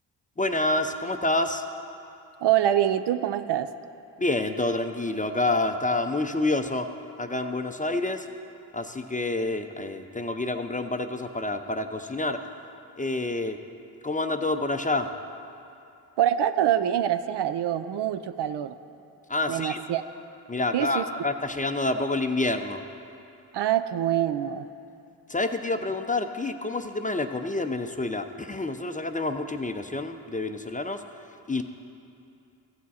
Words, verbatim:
Buenas, ¿cómo estás? Hola, bien, ¿y tú cómo estás? Bien, todo tranquilo. Acá está muy lluvioso, acá en Buenos Aires, así que eh, tengo que ir a comprar un par de cosas para, para cocinar. Eh, ¿cómo anda todo por allá? Por acá todo bien, gracias a Dios, mucho calor, Ah, sí. demasiado. Mirá, Sí, acá, sí, acá sí. está llegando de a poco el invierno. Ah, qué bueno. ¿Sabés qué te iba a preguntar? ¿Qué, ¿Cómo es el tema de la comida en Venezuela? Nosotros acá tenemos mucha inmigración de venezolanos y